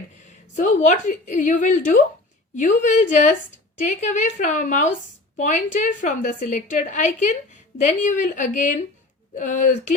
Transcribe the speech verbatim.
So what you will do? You will just take away from mouse pointer from the selected icon. Then you will again uh, click